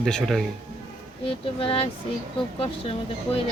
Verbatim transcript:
দেড়শো টাকা ইউটিউবার আছি খুব কষ্টের মধ্যে পড়ে